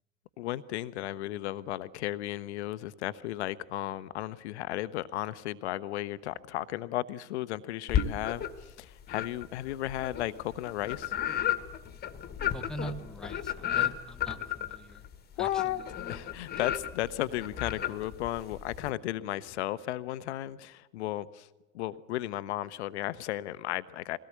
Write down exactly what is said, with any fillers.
One thing that I really love about, like, Caribbean meals is definitely, like, um, I don't know if you had it, but honestly, by the way you're talk talking about these foods, I'm pretty sure you have. Have you have you ever had, like, coconut rice? Coconut rice. I I'm not familiar, actually. What? That's that's something we kinda grew up on. Well, I kinda did it myself at one time. Well well, really, my mom showed me. I'm saying it my like, I